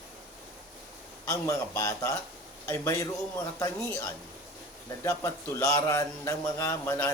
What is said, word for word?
Ang mga bata ay mayroong mga tangian na dapat tularan ng mga mananampalataya.